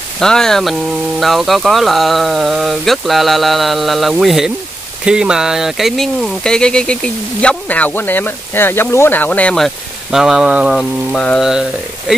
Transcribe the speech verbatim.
Đó, mình đâu có có là rất là là là là, là, là nguy hiểm khi mà cái miếng cái cái cái cái cái giống nào của anh em á, giống lúa nào của anh em mà mà mà, mà, mà ý